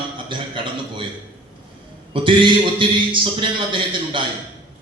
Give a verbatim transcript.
അദ്ദേഹം കടന്നുപോയത്. ഒത്തിരി ഒത്തിരി സ്വപ്നങ്ങൾ അദ്ദേഹത്തിനുണ്ടായി.